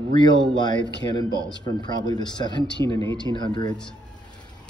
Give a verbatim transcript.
real live cannonballs from probably the seventeen and eighteen hundreds.